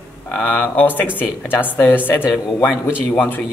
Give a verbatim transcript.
uh, or sixty adjust the setting or one which you want to use.